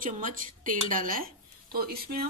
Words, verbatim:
चम्मच तेल डाला है, तो इसमें हम